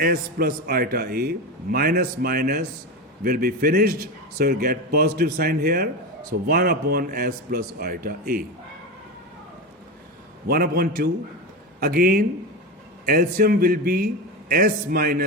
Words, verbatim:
s plus iota e, minus minus will be finished, so you get positive sign here. So one upon s plus iota e. one upon two, again L C M will be s minus